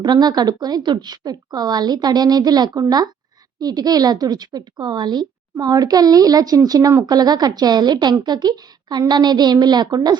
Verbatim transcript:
శుభ్రంగా కడుక్కొని తుడిచిపెట్టుకోవాలి. తడి అనేది లేకుండా నీట్గా ఇలా తుడిచిపెట్టుకోవాలి. మామిడికాయల్ని ఇలా చిన్న చిన్న ముక్కలుగా కట్ చేయాలి. టెంకకి కండ అనేది ఏమీ లేకుండా